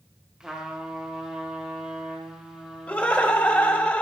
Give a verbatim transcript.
(no speech)